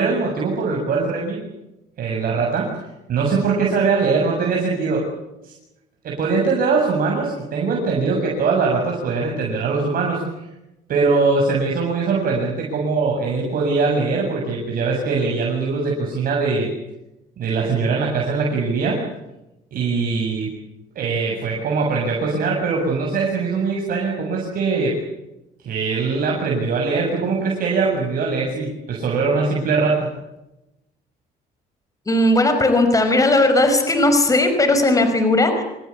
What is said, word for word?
el motivo por el cual Remy, eh, la rata, no sé por qué sabía leer, no tenía sentido. Eh, podía entender a los humanos, y tengo entendido que todas las ratas podían entender a los humanos, pero se me hizo muy sorprendente cómo él podía leer, porque pues, ya ves que leía los libros de cocina de, de la señora en la casa en la que vivía, y eh, fue como aprendió a cocinar, pero pues no sé, se me hizo muy extraño cómo es que, que él aprendió a leer. ¿Tú cómo crees que haya aprendido a leer si pues, solo era una simple rata? Mm, buena pregunta. Mira, la verdad es que no sé, pero se me afigura